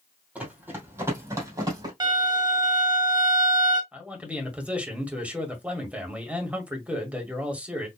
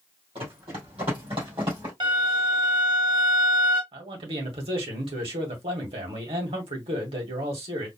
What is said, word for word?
I want to be in a position to assure the Fleming family and Humphrey Good that you're all serious.